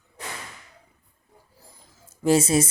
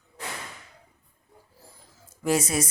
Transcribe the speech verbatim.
వేసేసి